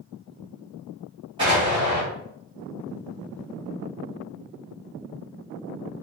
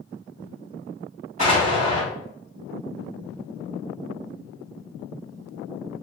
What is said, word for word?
(no speech)